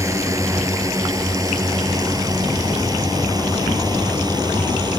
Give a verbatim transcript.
(no speech)